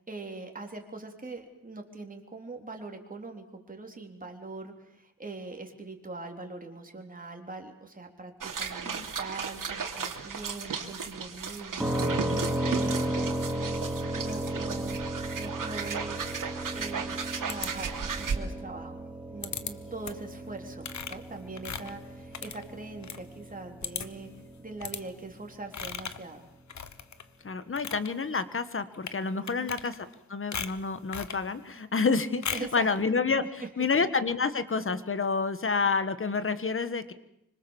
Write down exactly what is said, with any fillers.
eh, hacer cosas que no tienen como valor económico, pero sí valor eh, espiritual, valor emocional, val- o sea, para tu salud mental, para estar bien contigo mismo, entonces no, no, no todo es eh, trabajar, no todo es trabajo, no, no todo es esfuerzo, ¿no? También esa, esa creencia quizás de, de en la vida hay que esforzarse demasiado. Claro, no, y también en la casa, porque a lo mejor en la casa no me no no no me pagan, así. Bueno, mi Exacto. novio mi novio también hace cosas, pero, o sea, lo que me refiero es de que